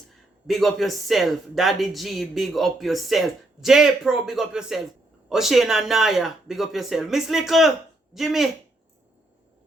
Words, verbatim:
big up yourself. Daddy G, big up yourself. J Pro, big up yourself. O'Shane and Naya, big up yourself. Miss Little, Jimmy.